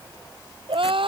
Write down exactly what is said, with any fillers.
Oh!